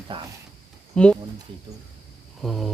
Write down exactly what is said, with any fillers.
สามมุนสี่ตู้